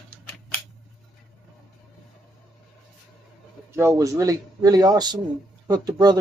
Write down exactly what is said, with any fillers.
Joe was really, really awesome. Hooked the brother